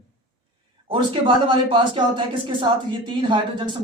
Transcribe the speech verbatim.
और उसके बाद हमारे पास क्या होता है कि इसके साथ ये तीन हाइड्रोजन